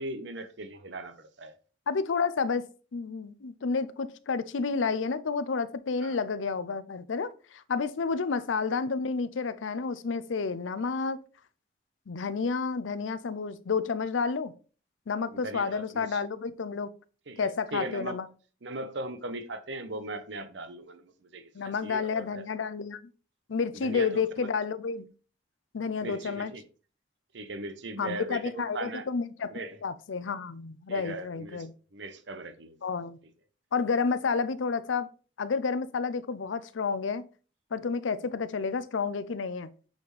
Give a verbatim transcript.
Minute के लिए हिलाना पड़ता है। अभी थोड़ा सा बस, तुमने कुछ कड़छी भी हिलाई है ना, तो वो थोड़ा सा तेल लग गया होगा हर तरफ। अब इसमें वो जो मसालदान तुमने नीचे रखा है ना, उसमें से नमक, धनिया, धनिया समूच दो चम्मच डाल लो। नमक तो स्वाद अनुसार डाल लो भाई, तुम लोग कैसा खाते हो नमक। नमक तो हम कम ही खाते हैं, वो मैं अपने आप डाल लूंगा। नमक मुझे नमक डाल लिया, धनिया डाल लिया, मिर्ची दे देख के डाल लो भाई। धनिया दो चम्मच, ठीक है। मिर्ची हाँ बेटा भी खाएगा तो तुम मिर्च अपने हिसाब से। हाँ राइट राइट राइट, मिर्च कम रखिए। और और गरम मसाला भी थोड़ा सा, अगर गरम मसाला देखो बहुत स्ट्रॉन्ग है, पर तुम्हें कैसे पता चलेगा स्ट्रॉन्ग है कि नहीं है,